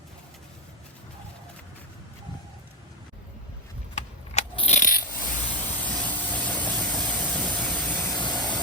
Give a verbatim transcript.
(no speech)